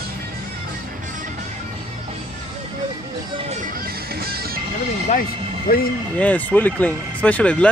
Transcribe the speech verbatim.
Everything's nice, clean. Yeah, it's really clean, especially the